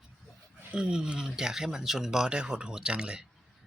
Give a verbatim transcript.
อืม อยากให้หมั่นชนบอสได้โหด ๆ จังเลย